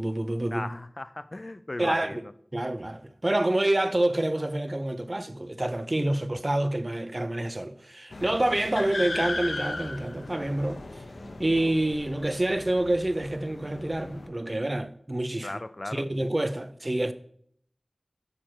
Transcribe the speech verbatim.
Ah, me Claro, imagino. claro, claro. Pero en comodidad todos queremos al final que un alto clásico. Estar tranquilos, recostados, que el, ma- el carro maneje solo. No, está bien, está bien, me encanta, me encanta, me encanta. Está bien, bro. Y lo que sí, Alex, tengo que decirte es que tengo que retirarme. Por lo que, verá, muchísimo. Claro, Si claro. te cuesta, sigue